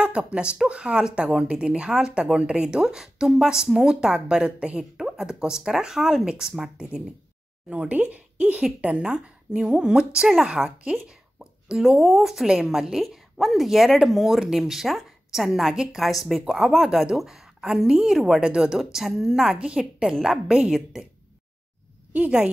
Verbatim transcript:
ಕಪ್ನಷ್ಟು ಹಾಲು ತಗೊಂಡಿದ್ದೀನಿ. ಹಾಲು ತಗೊಂಡ್ರೆ ಇದು ತುಂಬ ಸ್ಮೂತಾಗಿ ಬರುತ್ತೆ ಹಿಟ್ಟು, ಅದಕ್ಕೋಸ್ಕರ ಹಾಲು ಮಿಕ್ಸ್ ಮಾಡ್ತಿದ್ದೀನಿ. ನೋಡಿ, ಈ ಹಿಟ್ಟನ್ನು ನೀವು ಮುಚ್ಚಳ ಹಾಕಿ ಲೋ ಫ್ಲೇಮಲ್ಲಿ ಒಂದು ಎರಡು ಮೂರು ನಿಮಿಷ ಚೆನ್ನಾಗಿ ಕಾಯಿಸಬೇಕು. ಆವಾಗ ಅದು ಆ ನೀರು ಒಡೆದೋದು ಚೆನ್ನಾಗಿ ಹಿಟ್ಟೆಲ್ಲ ಬೇಯುತ್ತೆ. ಈಗ